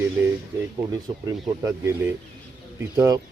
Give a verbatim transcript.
गेले, जे कोणी सुप्रीम कोर्टात गेले, तिथं